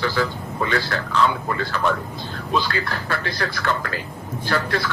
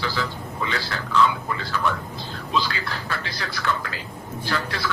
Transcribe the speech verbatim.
police है, armed police हमारी, उसकी छत्तीस कंपनी छत्तीस